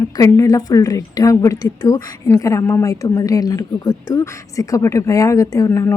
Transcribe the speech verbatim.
ಕಣ್ಣೆಲ್ಲ full red ಆಗಿಬಿಡ್ತಿತ್ತು. ಇನ್ನು ಕರೆ ಅಮ್ಮ ಮೈ ತುಂಬಿದ್ರೆ ಎಲ್ಲರಿಗೂ ಗೊತ್ತು. ಸಿಕ್ಕಾಪಟ್ಟೆ ಭಯ ಆಗುತ್ತೆ ಅವ್ರನ್ನ